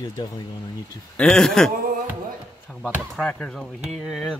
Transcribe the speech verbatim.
He's definitely going on YouTube. What, what, what, what? Talking about the crackers over here.